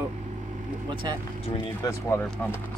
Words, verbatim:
What's that? Do we need this water pump?